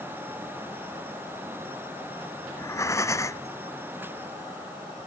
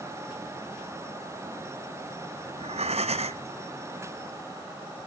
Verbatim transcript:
(no speech)